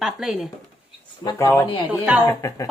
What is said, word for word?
ตัดเลยเนี่ยมันเก่าตัวเก่า